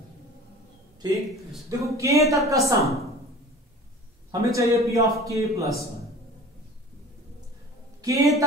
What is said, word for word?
ठीक, देखो k तक का सम हमें चाहिए p of k plus one, k तक